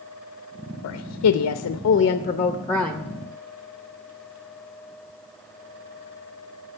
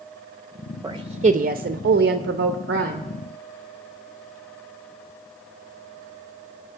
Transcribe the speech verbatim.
for hideous and wholly unprovoked crime.